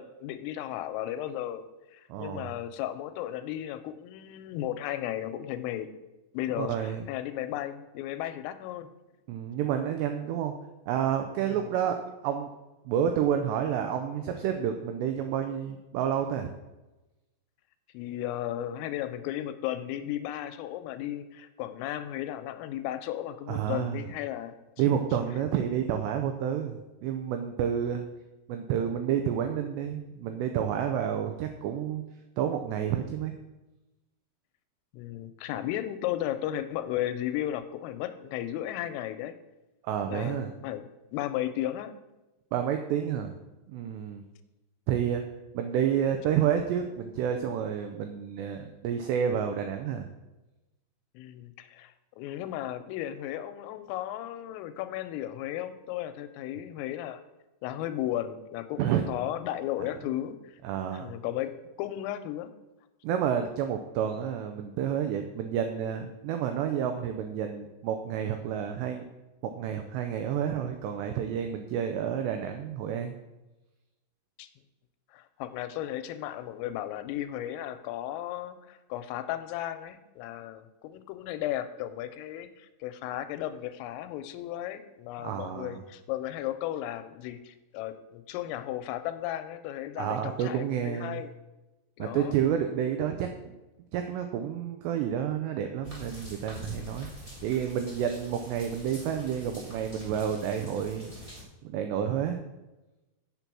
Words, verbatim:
định đi tàu hỏa vào đấy bao giờ, nhưng Ồ, mà sợ mỗi tội là đi là cũng một hai ngày là cũng thấy mệt. Bây giờ đúng rồi. hay là đi máy bay, đi máy bay thì đắt hơn. Ừ, nhưng mà nó nhanh đúng không? À, cái lúc đó ông, bữa tôi quên hỏi là ông sắp xếp được mình đi trong bao nhiêu bao lâu ta? Thì ờ, hay bây giờ mình cứ đi một tuần, đi đi ba chỗ mà, đi Quảng Nam Huế Đà Nẵng là đi ba chỗ mà, cứ một tuần đi, À, hay là đi một tuần nữa thì đi tàu hỏa vô tư. Đi mình từ mình từ mình đi từ Quảng Ninh đi, mình đi tàu hỏa vào chắc cũng tốn một ngày thôi chứ mấy. ừ, chả biết, tôi là tôi thấy mọi người review là cũng phải mất ngày rưỡi hai ngày đấy. Ờ vậy Đấy, ha. phải ba mấy tiếng á. Ba mấy tiếng hả? Ừ. Thì à, mình đi à, tới Huế trước mình chơi xong rồi mình à, đi xe vào Đà Nẵng hả? Ừ. Ừ, nhưng mà đi đến Huế, ông ông có comment gì ở Huế không? Tôi là thấy, thấy Huế là là hơi buồn, là cũng có đại lộ các thứ, À, có mấy cung các thứ á. nếu mà trong một tuần á, mình tới Huế vậy mình dành à, nếu mà nói với ông thì mình dành một ngày hoặc là hai một ngày hoặc hai ngày ở Huế thôi, còn lại thời gian mình chơi ở Đà Nẵng, Hội An. Hoặc là tôi thấy trên mạng là mọi người bảo là đi Huế là có có phá Tam Giang ấy, là cũng cũng thấy đẹp, kiểu mấy cái cái phá, cái đầm, cái phá hồi xưa ấy, mà mọi người À, mọi người hay có câu là gì, ờ, chuông nhà Hồ phá Tam Giang ấy, tôi thấy ra đấy à, cắm tôi trại cũng cũng thấy nghe hay. mà tôi Đó. chưa có được đi đó, chắc chắc nó cũng có gì đó nó đẹp lắm nên người ta hay nói. Vậy mình dành một ngày mình đi Phá Âm Viên rồi một ngày mình vào đại hội, đại nội Huế.